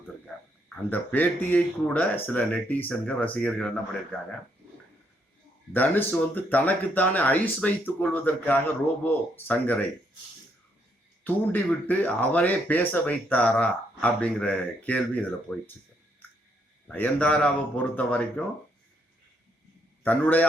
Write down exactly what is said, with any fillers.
கொடுத்துருக்காங்க. அந்த பேட்டியை கூட சில நெட்டிசன்கள் ரசிகர்கள் என்ன பண்ணியிருக்காங்க, தனுஷ் வந்து தனக்குத்தானே ஐஸ் வைத்துக் கொள்வதற்காக ரோபோ சங்கரை தூண்டிவிட்டு அவரே பேச வைத்தாரா அப்படிங்கிற கேள்வி இதுல போயிட்டு இருக்கு. நயன்தாராவை பொறுத்த வரைக்கும் தன்னுடைய